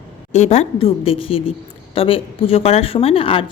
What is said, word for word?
এবার ধূপ দেখিয়ে দিই। তবে পুজো করার সময় না আর